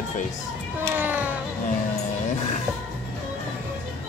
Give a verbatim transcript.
face.